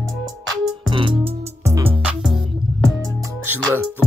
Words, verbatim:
Mm. Mm. She left the